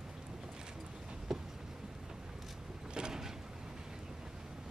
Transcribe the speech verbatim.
(no speech)